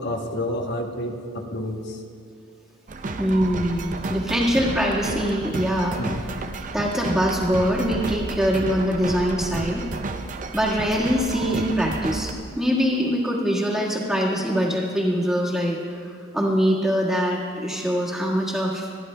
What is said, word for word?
of the heartbeat uploads. Mm, differential privacy, yeah, that's a buzzword we keep hearing on the design side, but rarely see in practice. Maybe we could visualize a privacy budget for users like a meter that shows how much of